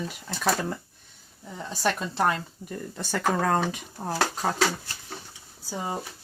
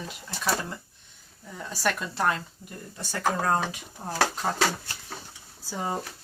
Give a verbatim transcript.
and I cut them uh, a second time, do a second round of cutting. So